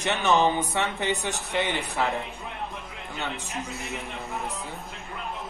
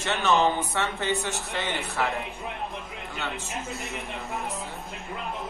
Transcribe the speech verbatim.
که ناموسن پیسش خیلی خره. نمیدونم چی جوری به اینا میرسه.